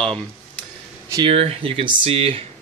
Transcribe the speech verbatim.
Um, here you can see